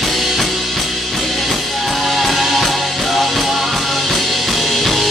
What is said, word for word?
(no speech)